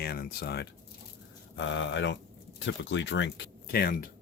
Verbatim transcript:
can inside. Uh, I don't typically drink canned